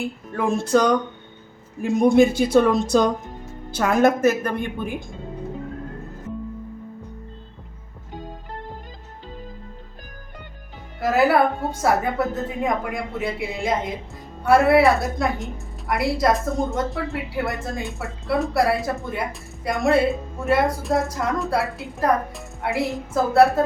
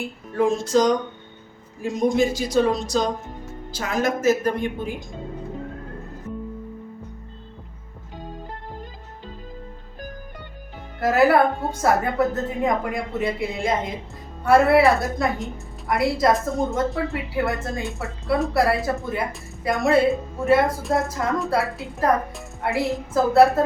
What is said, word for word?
लोणचं, लिंबू मिरचीचं लोणचं, छान लागते एकदम ही पुरी. करायला खूप साध्या पद्धतीने आपण या पुऱ्या केलेल्या आहेत. फार वेळ लागत नाही आणि जास्त मुरवत पण पीठ ठेवायचं नाही, पटकन करायच्या पुऱ्या. त्यामुळे पुऱ्या सुद्धा छान होतात, टिकतात आणि चवदार तर